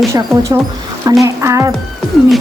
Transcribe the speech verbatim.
શકો છો અને આ